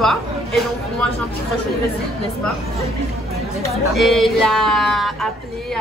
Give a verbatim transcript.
Et donc moi j'ai un petit crush au Brésil, n'est-ce pas? Et il a appelé